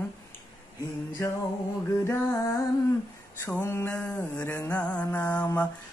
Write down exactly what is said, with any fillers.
Hiन्जाव गोदान संनो रोङा नामा